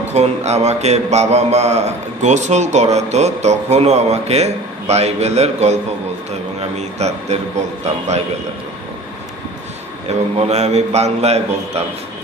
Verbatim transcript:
যখন আমাকে বাবা মা গোসল করাতো তখনও আমাকে বাইবেলের গল্প বলতো এবং আমি তাদের বলতাম বাইবেলের গল্প, এবং মনে হয় আমি বাংলায় বলতাম।